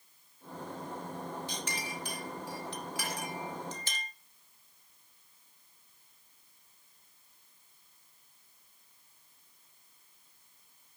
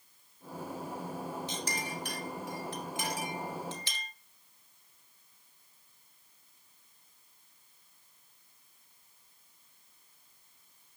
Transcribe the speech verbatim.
(no speech)